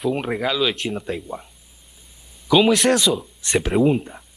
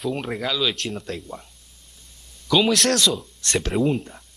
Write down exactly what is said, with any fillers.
fue un regalo de China a Taiwán. ¿Cómo es eso?, se pregunta.